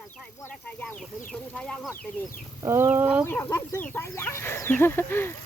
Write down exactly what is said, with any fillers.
ใช่บัวได้ขายยางบ่ถึงถึงขายยางฮอดไปนี่เออเราไม่ทำกันซื้อขายยาง